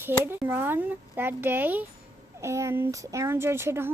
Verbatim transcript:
kid run that day, and Aaron Judge hit a home